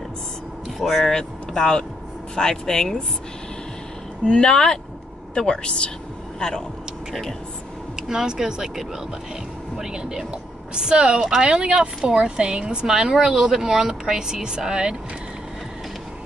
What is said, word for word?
yes. for about five things. Not the worst at all, True. I guess. Not as good as like Goodwill, but hey, what are you gonna do? So I only got four things. Mine were a little bit more on the pricey side.